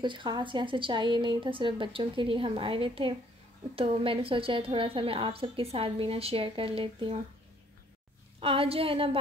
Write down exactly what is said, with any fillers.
कुछ ख़ास यहाँ से चाहिए नहीं था, सिर्फ बच्चों के लिए हम आए हुए थे, तो मैंने सोचा है थोड़ा सा मैं आप सबके साथ भी ना शेयर कर लेती हूँ। आज जो है ना